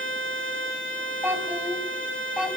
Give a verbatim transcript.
Daddy.